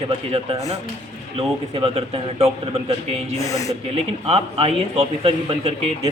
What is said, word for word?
सेवा किया जाता है ना, लोगों की सेवा करते हैं डॉक्टर बन करके, इंजीनियर बन करके, लेकिन आप आई ए एस ऑफिसर ही बन करके